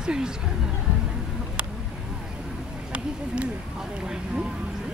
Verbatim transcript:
So he's trying to. But he says move all day long.